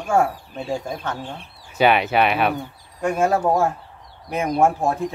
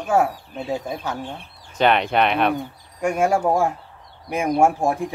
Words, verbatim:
ก็ไม่ได้สายพันธุ์เนาะใช่ใช่ครับก็งั้นเราบอกว่าแมงวันพอที่